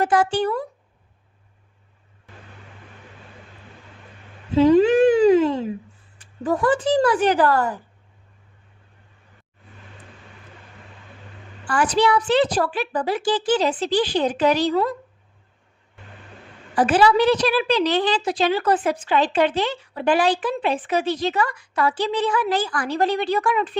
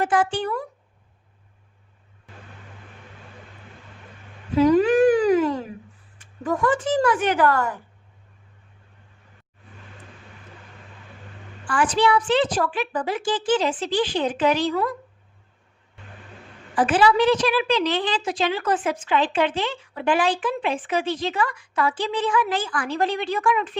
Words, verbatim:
बताती हूँ। हम्म, बहुत ही मज़ेदार। आज मैं आपसे चॉकलेट बबल केक की रेसिपी शेयर कर रही हूँ। अगर आप मेरे चैनल पे नए हैं तो चैनल को सब्सक्राइब कर दें और बेल आइकन प्रेस कर दीजिएगा ताकि मेरी हर नई आने वाली वीडियो का नोटिफिकेशन